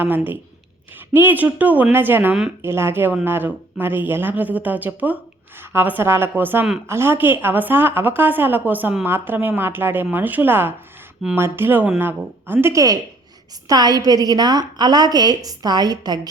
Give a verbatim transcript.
మంది. నీ చుట్టూ ఉన్న జనం ఇలాగే ఉన్నారు. మరి ఎలా బ్రతుకుతావు చెప్పు? అవసరాల కోసం, అలాగే అవసా అవకాశాల కోసం మాత్రమే మాట్లాడే మనుషుల మధ్యలో ఉన్నావు. అందుకే స్థాయి పెరిగినా, అలాగే స్థాయి తగ్గి